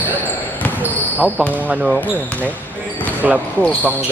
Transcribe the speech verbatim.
Ako pang ano ako eh, ne? Club ko pang